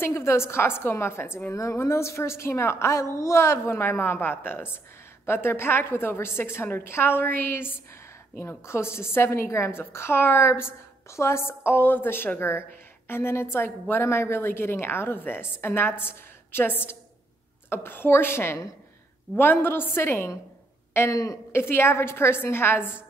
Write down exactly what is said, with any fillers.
Think of those Costco muffins. I mean, when those first came out, I loved when my mom bought those. But they're packed with over six hundred calories, you know, close to seventy grams of carbs, plus all of the sugar. And then it's like, what am I really getting out of this? And that's just a portion, one little sitting. And if the average person has